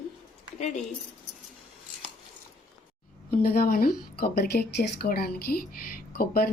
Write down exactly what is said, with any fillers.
Ready. ముందుగా మనం కొబ్బరి కేక్ చేసుకోవడానికి కొబ్బరి